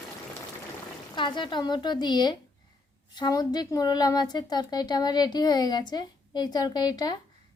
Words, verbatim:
কাঁচা টমেটো দিয়ে সামুদ্রিক মোরলা মাছের তরকারিটা আমার রেডি হয়ে গেছে। এই তরকারিটা